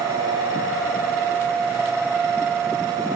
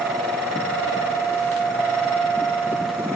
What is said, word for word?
(no speech)